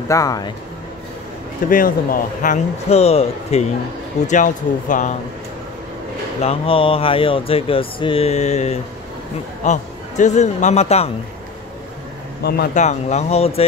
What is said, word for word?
大哎，这边有什么航客亭、胡椒厨房，然后还有这个是，嗯哦，这是妈妈档，妈妈档，然后这。